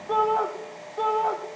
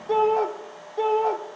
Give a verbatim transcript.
Philip! Philip!